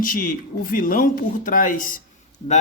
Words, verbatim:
o vilão por trás